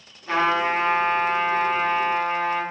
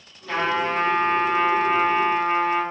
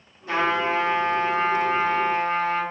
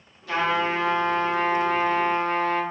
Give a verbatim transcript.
(no speech)